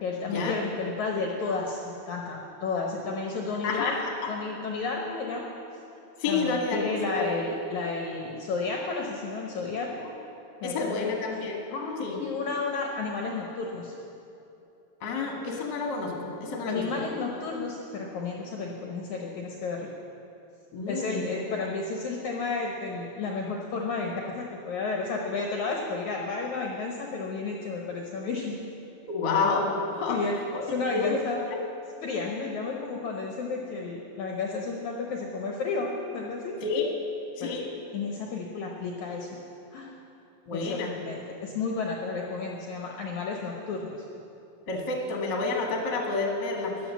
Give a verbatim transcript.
que él también tiene ¿Ya? películas de él, todas, me encantan, todas. Él también hizo Donnie Darko, Donnie, Donnie Darko se llama. Sí, También Donnie Darko, tiene la sí. del, la del Zodíaco, el asesino del Zodíaco. Me Esa es buena parece. también. Ah, y Sí. una, una, Animales Nocturnos. Ah, esa no la conozco. Esa no la he visto. Animales Nocturnos, te recomiendo esa película, en serio, tienes que verla. Es el, Mm, eh, para mí ese es el tema de, de la mejor forma de venganza que puede haber. O sea, te, te lo voy a spoilear, va a haber una venganza, pero bien hecha, me parece a mí. Sí, es, wow. es una Oye, qué venganza genial. fría. Me llama como cuando dicen de que el- la venganza es un plato que se come frío, algo así. Sí, Bueno, sí. en esa película aplica eso. ¡Ah! Es Buena. sorprendente. Es muy buena, te la recomiendo. Se llama Animales Nocturnos. Perfecto, me la voy a anotar para poder verla.